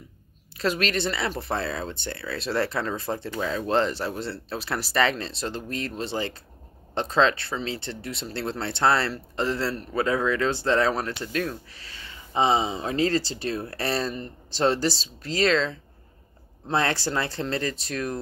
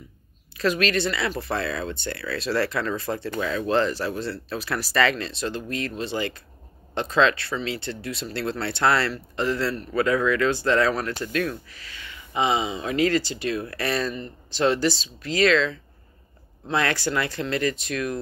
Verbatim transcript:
because weed is an amplifier, I would say, right? So that kind of reflected where I was. I wasn't, I was kind of stagnant. So the weed was like a crutch for me to do something with my time other than whatever it was that I wanted to do, um, or needed to do. And so this year, my ex and I committed to